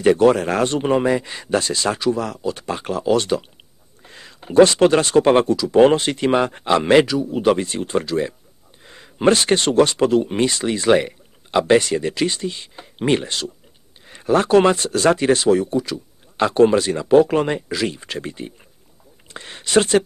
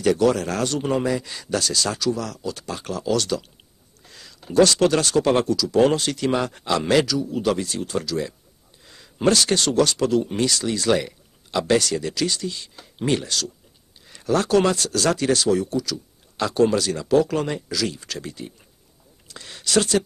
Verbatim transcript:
ide gore razumnome da se sačuva od pakla ozdo. Gospod raskopava kuću ponositima, a među udovici utvrđuje. Mrske su Gospodu misli zle, a besjede čistih mile su. Lakomac zatire svoju kuću, a ko mrzi na poklone, živ će biti. Srce